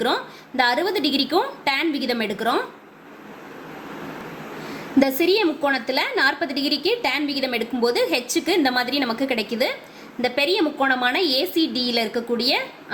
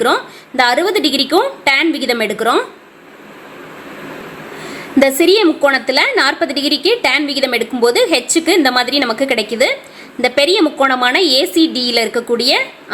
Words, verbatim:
இந்த அறுபது டிகிரிக்கும் tan விகிதம் எடுக்கிறோம். இந்த சிறிய முக்கோணத்தில் நாற்பது டிகிரிக்கு tan விகிதம் எடுக்கும்போது ஹெச்சுக்கு இந்த மாதிரி நமக்கு கிடைக்குது. இந்த பெரிய முக்கோணமான ஏசிடியில் இருக்கக்கூடிய